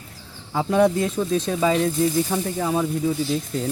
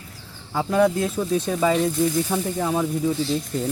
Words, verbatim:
আপনারা দেশ ও দেশের বাইরে যে যেখান থেকে আমার ভিডিওটি দেখছেন